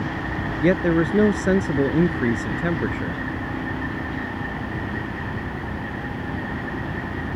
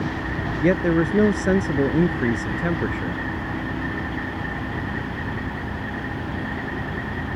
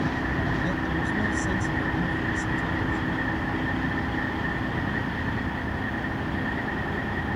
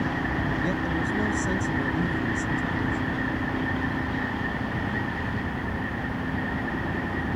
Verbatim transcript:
Yet there was no sensible increase in temperature.